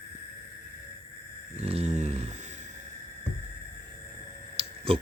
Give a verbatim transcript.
Mm. Look,